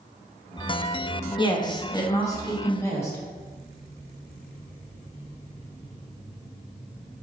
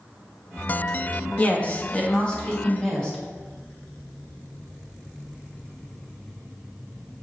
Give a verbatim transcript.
Yes, it must be confessed.